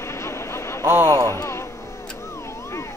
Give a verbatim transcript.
Oh.